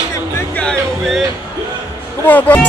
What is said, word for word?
Big guy over here. Come on, bro.